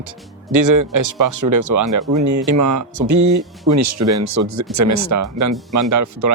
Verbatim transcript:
Diese Sprachschule so an der Uni immer so wie Uni-Student so Semester. Mhm. Dann man darf